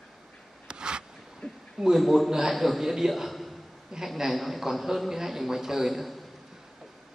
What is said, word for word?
mười một người hạnh ở nghĩa địa. Cái hạnh này nó còn hơn cái hạnh ở ngoài trời nữa.